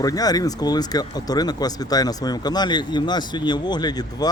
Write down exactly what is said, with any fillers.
Доброго дня, Рівненсько-Волинський авторинок вас вітає на своєму каналі. І в нас сьогодні в огляді два